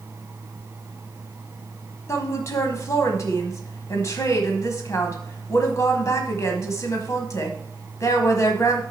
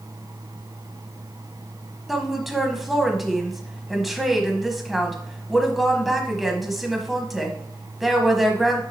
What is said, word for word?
Some who turned Florentines in trade and discount would have gone back again to Simefonte, there where their grand